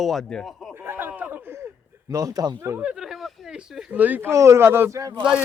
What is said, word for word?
ładnie. No tam. Czemu trochę mocniejszy? No i kurwa, no